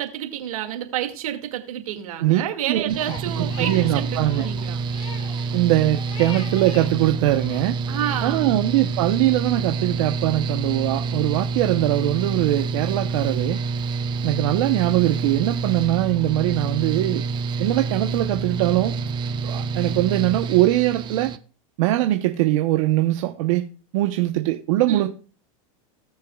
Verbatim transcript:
கத்துக்கிட்டீங்களாங்க? இந்த பயிற்சி எடுத்து கத்துக்கிட்டீங்களாங்க? வேற நீச்சல் ஏதாச்சும் பயிற்சி எங்க சென்டருக்கு அப்பாங்க. போனீங்களா? இந்த கிணத்துல கத்துக் குடுத்தாருங்க. ஆனா ஆ. வந்து பள்ளியில தான் நான் கத்துக்கிட்டேன். அப்ப எனக்கு அந்த வா ஒரு வாத்தியார் இருந்தாரு. அவரு வந்து ஒரு கேரளாக்காரரு. எனக்கு நல்லா ஞாபகம் இருக்கு. என்ன பண்ணேன்னா, இந்த மாரி நான் வந்து என்னதான் கிணத்துல கத்துக்கிட்டாலும், அ எனக்கு வந்து என்னன்னா, ஒரே இடத்துல மேல நிக்க தெரியும். ஒரு ரெண்டு நிமிஷம் அப்படியே மூச்சு இழுத்துட்டு, உள்ள முழு ம்.